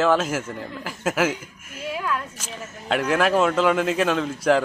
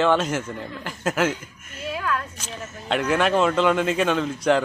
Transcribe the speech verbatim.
ఏం ఆలోచించాను అడిగినాక వంటలు వండడానికే నన్ను పిలిచారు.